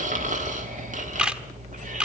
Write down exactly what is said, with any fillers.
(no speech)